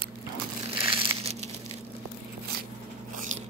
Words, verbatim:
(no speech)